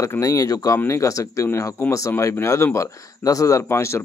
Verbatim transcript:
नहीं है, जो काम नहीं कर सकते उन्हें हुकूमत समाई बुनियादों पर दस हज़ार पाँच सौ